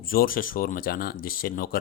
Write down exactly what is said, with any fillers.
ज़ोर से शोर मचाना जिससे नौकर